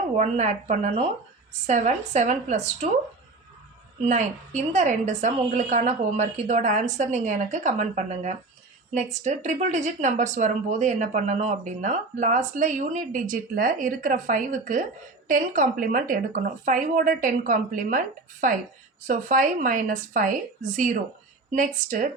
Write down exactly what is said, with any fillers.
One add பண்ணணும். Seven seven plus two nine. இந்த ரெண்டு சம் உங்களுக்கான ஹோம்ஒர்க். இதோட ஆன்சர் நீங்கள் எனக்கு கமெண்ட் பண்ணுங்கள். நெக்ஸ்ட்டு ட்ரிபிள் டிஜிட் நம்பர்ஸ் வரும்போது என்ன பண்ணணும் அப்படின்னா லாஸ்ட்டில் யூனிட் டிஜிட்டில் இருக்கிற ஃபைவுக்கு டென் காம்ப்ளிமெண்ட் எடுக்கணும். ஃபைவோட ten complement five. So five minus five zero. Next